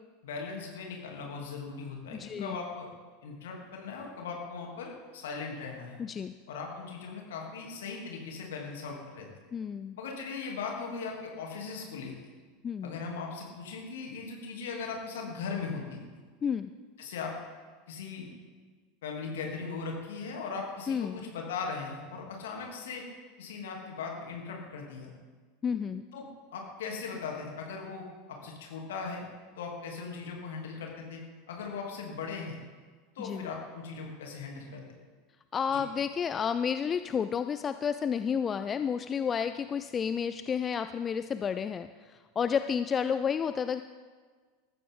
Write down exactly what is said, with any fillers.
Balance में निकालना बहुत ज़रूरी होता है कि कब जी, आपको इंटरप्ट करना है और कब आपको वहाँ पर साइलेंट रहना है। जी। और आप उन चीज़ों में काफ़ी सही तरीके से बैलेंस आउट रहते हैं। हुँ, मगर चलिए ये बात हो गई आपके ऑफ़िसेज़ को लेके। हुँ, अगर हम आपसे पूछें कि ये जो चीज़ें अगर आपके साथ घर में होती हैं, हुँ, जैसे आप किसी फैमिली गैदरिंग हो रखी है और आप किसी को हुँ, कुछ बता रहे हैं और अचानक से किसी ने आपकी बात में इंटरप्ट कर दिया, हुँ, हुँ। तो आप कैसे बताते थे? अगर वो आपसे छोटा है, तो आप कैसे उन चीज़ों को हैंडल करते थे? अगर वो आपसे बड़े हैं, तो जी। फिर आप उन चीज़ों को कैसे हैंडल करते थे? अ, जी। देखिए अ, मेरे लिए छोटों के साथ तो ऐसा नहीं हुआ है, मोस्टली हुआ है कि कोई सेम ऐज के हैं या फिर मेरे से बड़े हैं। और जब तीन चार लोग वही होता था